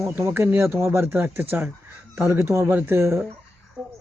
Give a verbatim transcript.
তোমাকে নিয়ে তোমার বাড়িতে রাখতে চায়, তাহলে কি তোমার বাড়িতে